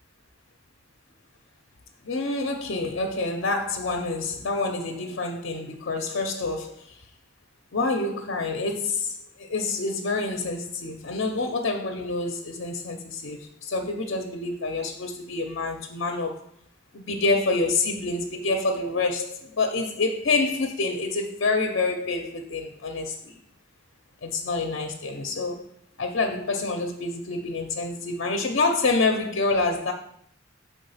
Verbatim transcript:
Mm, okay, okay. That one is that one is a different thing because first off, why are you crying? It's it's it's very insensitive, and not not not everybody knows it's insensitive. Some people just believe that you're supposed to be a man to man up, be there for your siblings, be there for the rest. But it's a painful thing. It's a very very painful thing. Honestly, it's not a nice thing. So I feel like the person was just basically being insensitive, and you should not term every girl as that.